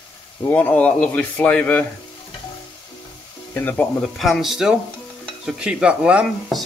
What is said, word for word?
We want all that lovely flavour in the bottom of the pan still. So keep that lamb